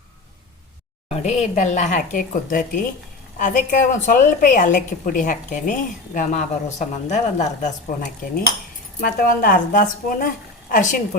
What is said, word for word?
ನೋಡಿ ಬೆಲ್ಲ ಹಾಕಿ ಕುದ್ದೈತಿ. ಅದಕ್ಕೆ ಒಂದು ಸ್ವಲ್ಪ ಏಲಕ್ಕಿ ಪುಡಿ ಹಾಕೇನಿ, ಘಮ ಬರೋ ಸಂಬಂಧ ಒಂದು ಅರ್ಧ ಸ್ಪೂನ್ ಹಾಕೇನಿ. ಮತ್ತು ಒಂದು ಅರ್ಧ ಸ್ಪೂನ್ ಅರ್ಶಿನ ಪುಡಿ